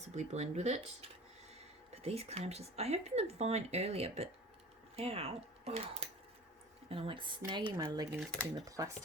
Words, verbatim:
possibly blend with it. But these clamshells, I opened them fine earlier, but now, oh, and I'm like snagging my leggings, putting the plastic